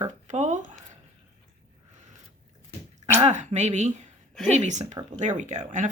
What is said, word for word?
purple. Ah, maybe. Maybe some purple. There we go. And